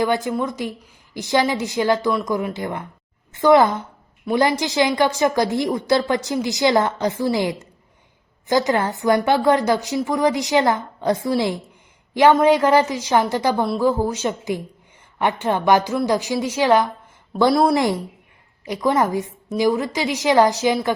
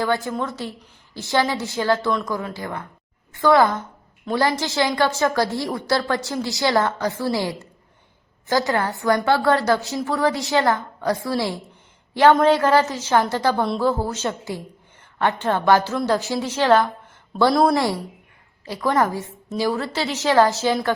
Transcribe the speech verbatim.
देवाची मूर्ती ईशान्य दिशेला तोंड करून ठेवा. सोळा. मुलांचे शयनकक्ष कधीही उत्तर पश्चिम दिशेला असू नयेत. सतरा. स्वयंपाकघर दक्षिण पूर्व दिशेला असू नये, यामुळे घरातील शांतता भंग होऊ शकते. अठरा. बाथरूम दक्षिण दिशेला बनवू नये. एकोणावीस. निवृत्त दिशेला शयनकक्ष